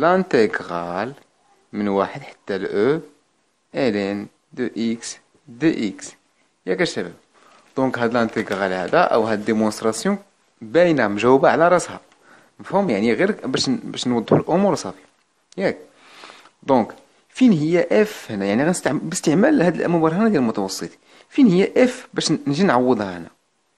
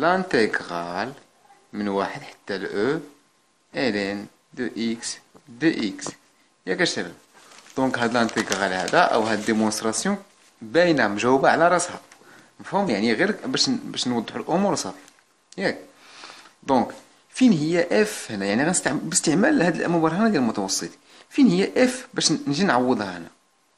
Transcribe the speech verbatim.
لانتيغرال من واحد حتى لأو إلين دو إكس دو إكس ياك الشباب. دونك هاد لانتيغرال هذا أو هاد ديمونستراسيون باينة مجاوبة على راسها، مفهوم؟ يعني غير باش باش نوضحو الأمور صافي ياك. دونك فين هي اف هنا؟ يعني غنستعمل باستعمال هاد المبرهنة ديال المتوسط، فين هي اف باش نجي نعوضها هنا؟